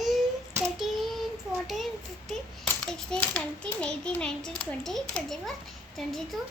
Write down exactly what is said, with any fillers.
thirteen, fourteen, fifteen, sixteen, seventeen, eighteen, nineteen, twenty, twenty-one, twenty-two,